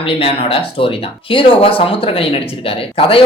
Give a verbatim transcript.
Family மேனோட story தான். ஹீரோவா சமுத்திரக்கனி நடிச்சிருக்காரு. கதையோட